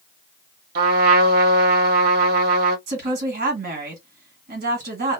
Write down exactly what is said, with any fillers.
Suppose we had married, and after that